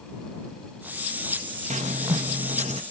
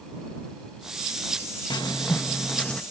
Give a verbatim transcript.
(no speech)